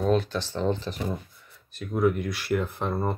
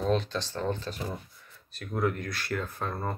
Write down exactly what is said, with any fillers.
Stavolta, stavolta sono sicuro di riuscire a fare un